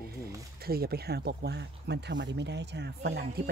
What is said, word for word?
เธออย่าไปหาบอกว่ามันทำอะไรไม่ได้ชาฝรั่งที่